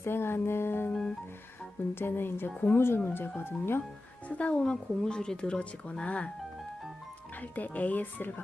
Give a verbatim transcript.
발생하는 문제는 이제 고무줄 문제거든요. 쓰다 보면 고무줄이 늘어지거나 할 때 에이에스를